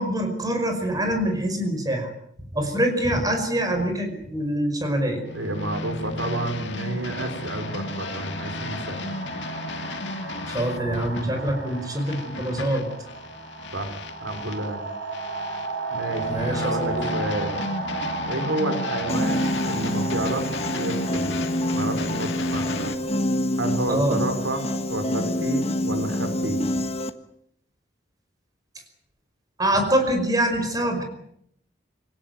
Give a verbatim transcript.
أكبر قارة في العالم من حيث المساحة؟ أفريقيا، آسيا، أمريكا الشمالية. هي معروفة طبعًا إن هي آسيا أكبر قارة من حيث المساحة. شاطر يا عم، شكلك كنت شاطر في الدراسات. صح، الحمد لله. ماشي، ماشي يا هاسألك صديقي. سؤال، إيه هو الحيوان اللي ما بيعرفش ما بيعرفش ينط؟ هل هو آه الزرافة والّا الفيل والّا الخرتيت؟ أعتقد يعني بسبب